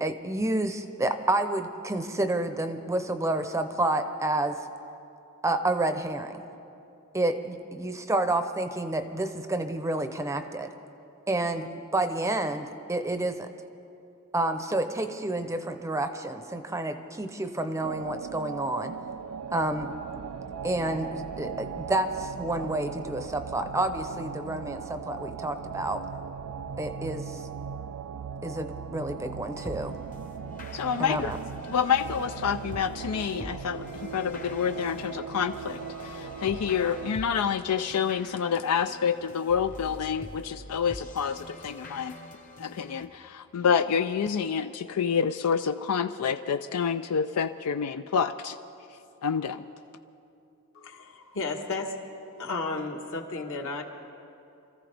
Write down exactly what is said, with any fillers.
uh, use, I would consider the whistleblower subplot as a, a red herring. It, you start off thinking that this is going to be really connected, and by the end, it, it isn't. Um, so it takes you in different directions and kind of keeps you from knowing what's going on. Um, and that's one way to do a subplot. Obviously, the romance subplot we've talked about is is a really big one too. So what Michael, what Michael was talking about, to me, I thought he brought up a good word there in terms of conflict. Here, you're not only just showing some other aspect of the world building, which is always a positive thing in my opinion, but you're using it to create a source of conflict that's going to affect your main plot. I'm done. Yes, that's um, something that I